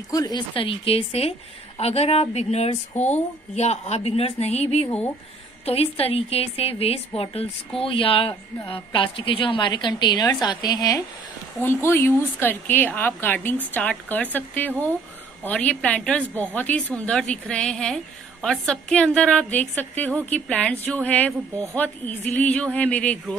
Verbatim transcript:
बिल्कुल इस तरीके से अगर आप बिगनर्स हो या आप बिगनर्स नहीं भी हो तो इस तरीके से वेस्ट बॉटल्स को या प्लास्टिक के जो हमारे कंटेनर्स आते हैं उनको यूज करके आप गार्डनिंग स्टार्ट कर सकते हो। और ये प्लांटर्स बहुत ही सुंदर दिख रहे हैं और सबके अंदर आप देख सकते हो कि प्लांट्स जो है वो बहुत इजीली जो है मेरे ग्रो